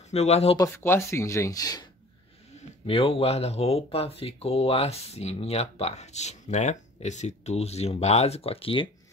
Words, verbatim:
Meu guarda-roupa ficou assim, gente. Meu guarda-roupa ficou assim, minha parte, né? Esse tourzinho básico aqui.